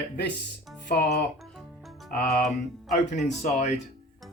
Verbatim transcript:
This far, um, open inside,